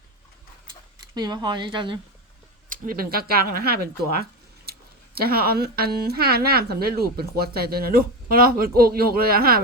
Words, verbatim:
มีมะพร้าวนี่จ้ะนี่นี่เป็นกลางๆนะห้าเป็นตัวแต่เขาเอาอันห้าน้ำสำเร็จรูปเป็นขวดใจด้วยนะดูเพราะเราเป็นโกกโยกเลยอะห้า